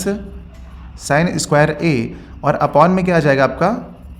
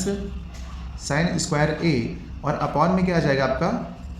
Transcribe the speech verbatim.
sine square ए और upon में क्या आ जाएगा आपका